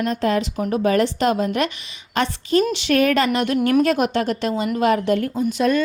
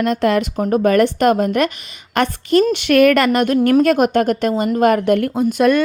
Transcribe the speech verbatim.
ತಯಾರಿಸ್ಕೊಂಡು ಬಳಸ್ತಾ ಬಂದರೆ ಆ ಸ್ಕಿನ್ ಶೇಡ್ ಅನ್ನೋದು ನಿಮಗೆ ಗೊತ್ತಾಗುತ್ತೆ ಒಂದು ವಾರದಲ್ಲಿ. ಒಂದು ಸ್ವಲ್ಪ